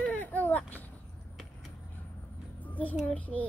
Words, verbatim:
Bismillah.